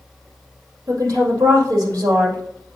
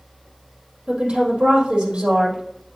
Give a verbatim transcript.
Cook until the broth is absorbed.